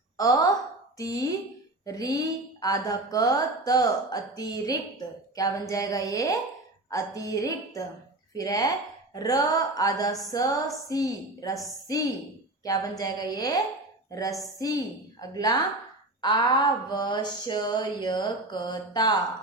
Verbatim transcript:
अ ती री आधा क त अतिरिक्त, क्या बन जाएगा ये? अतिरिक्त। फिर है र आधा स सी रस्सी, क्या बन जाएगा ये? रस्सी। अगला आवश्यकता,